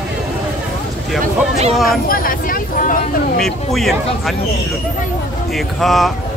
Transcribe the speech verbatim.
tiệm khóc chuan mi puyin an lut ti kha